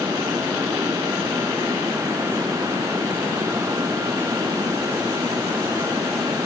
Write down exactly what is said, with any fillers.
(no speech)